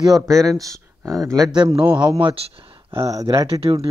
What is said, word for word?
your parents, uh, let them know how much uh, gratitude